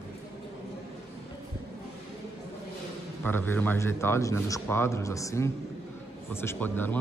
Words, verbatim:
Para ver mais detalhes, né, dos quadros, assim, vocês podem dar uma